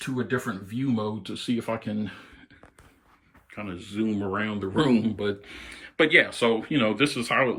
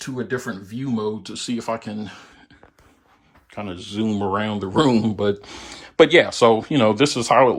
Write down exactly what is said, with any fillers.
to a different view mode to see if I can kind of zoom around the room. But, but yeah, so, you know, this is how it